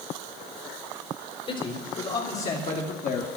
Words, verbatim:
Itty was often sent by the bookletter